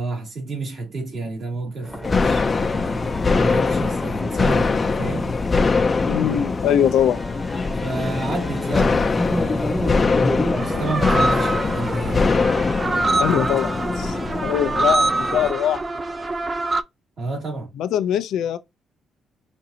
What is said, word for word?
اه حسيت دي مش حتتي، يعني ده موقف مش ما اعرفش اتصرف فيه، فاهم؟ ايوه طبعا. فعدت يعني بس طبعا ما كملتش الموضوع ده يعني. ايوه طبعا. ايوه لا، ده راح. اه طبعا. مثلا ماشي.